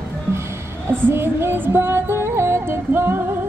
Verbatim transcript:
I seen his brother at the club.